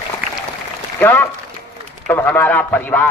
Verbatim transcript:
क्यों? तुम हमारा परिवार